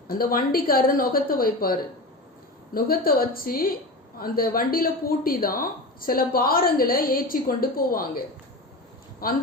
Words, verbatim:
அந்த வண்டிக்காரர் நுகத்தை வைப்பார். நுகத்தை வச்சு அந்த வண்டியில் பூட்டி தான் சில பாரங்களை ஏற்றி கொண்டு போவாங்க.